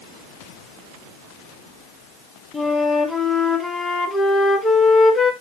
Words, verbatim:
(no speech)